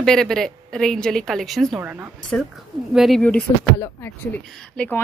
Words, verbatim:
ಬೇರೆ ಬೇರೆ ರೇಂಜಲ್ಲಿ ಕಲೆಕ್ಷನ್ಸ್ ನೋಡೋಣ. Silk very beautiful colour actually like